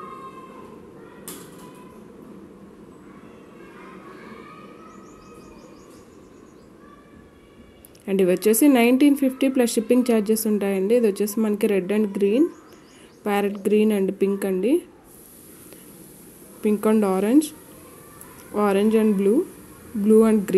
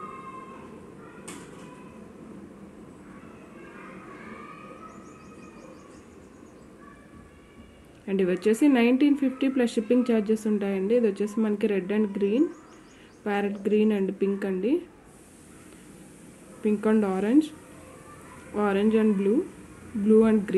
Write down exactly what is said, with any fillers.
And ఇవి వచ్చేసి nineteen fifty plus shipping charges ఉంటాయండి. ఇది వచ్చేసి మనకి red and green, parrot green and pink అండి, pink and orange, orange and blue, blue and green.